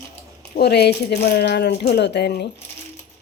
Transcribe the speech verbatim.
पोरं यायचे ते म्हणून आणून ठेवलं होतं यांनी.